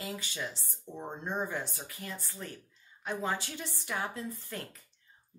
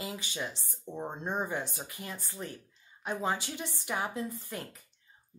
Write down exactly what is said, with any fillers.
anxious or nervous or can't sleep, I want you to stop and think,